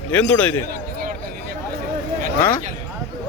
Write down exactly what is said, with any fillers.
ఏం దూడ ఇది?